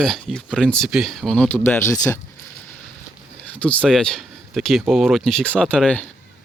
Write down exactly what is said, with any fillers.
І в принципі воно тут держиться. Тут стоять такі поворотні фіксатори.